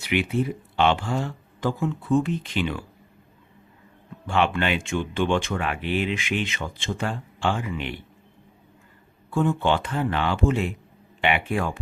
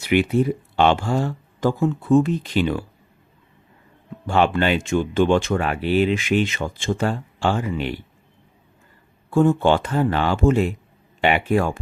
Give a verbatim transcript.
স্মৃতির আভা তখন খুবই ক্ষীণ। ভাবনায় চোদ্দ বছর আগের সেই স্বচ্ছতা আর নেই। কোনো কথা না বলে একে অপর